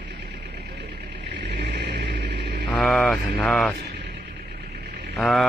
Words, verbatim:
هذا هذا